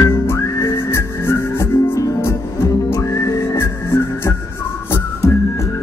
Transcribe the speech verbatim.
(no speech)